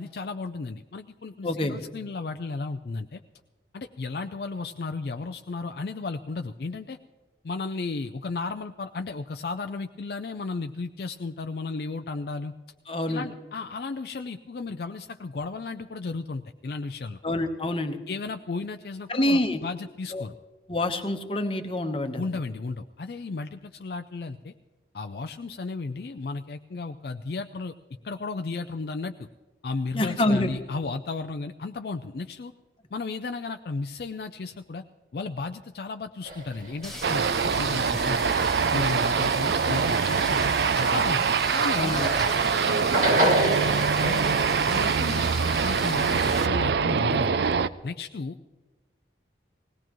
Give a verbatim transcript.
ఇది చాలా బావుంటుందండి. మనకి కొన్ని కొన్ని ఓకే. సింగిల్ స్క్రీన్‌ల వాటిల్లో ఎలా ఉంటుందంటే, అంటే ఎలాంటి వాళ్ళు వస్తున్నారు, ఎవరొస్తున్నారు అనేది వాళ్ళకుండదు. ఏంటంటే, మనల్ని ఒక నార్మల్ పర్ అంటే ఒక సాధారణ వ్యక్తుల్లానే మనల్ని ట్రీట్ చేస్తూ ఉంటారు. మనల్ని ఏవోటి అనడాలు. ఇలాంటి అవునండి. ఆ! అలాంటి విషయాల్లో ఎక్కువగా మీరు గమనిస్తే అక్కడ గొడవలు లాంటివి కూడా జరుగుతుంటాయి. ఇలాంటి విషయాల్లో. అవునండి. అవునండి. ఏవైనా పోయినా చేసినా కూడా కానీ వాళ్ళు బాధ్యత తీసుకోరు. వాష్‌రూమ్స్ కూడా నీట్‌గా ఉండవండి అసల. ఉండవండి. ఉండవు. అదే ఈ మల్టీప్లెక్స్‌లో ఆటిల్లో ఎళ్తే, ఆ వాష్‌రూమ్స్ అనేవండి మనకి ఏకంగా ఒక థియేటర్ ఇక్కడ కూడా ఒక థియేటర్ ఉందన్నట్టు. ఆ మిర్రర్స్ గాని, అవునండి. ఆ వాతావరణం గాని అంత బావుంటుంది. నెక్స్టు మనం ఏదైనా గాని అక్కడ మిస్ అయినా, చేసినా కూడా వాళ్ళ బాధ్యత చాలా బా చూసుకుంటారండి. ఏంటంటే మీరు ఎక్కడ చూడండి చెప్పండి. మీరు మాట్లాడుతున్నా ఎవరైనా కూడా చూడండి. ఆ! అవును. నెక్స్టు